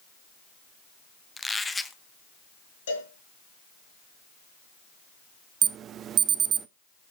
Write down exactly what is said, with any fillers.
(no speech)